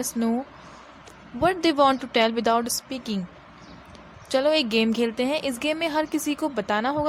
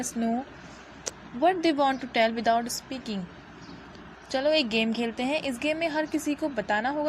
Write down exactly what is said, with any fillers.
us know what they want to tell without speaking. चलो एक game खेलते हैं. इस गेम में हर किसी को बताना होगा